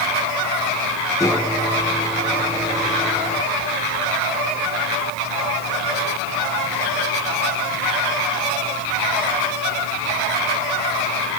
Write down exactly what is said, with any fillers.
(no speech)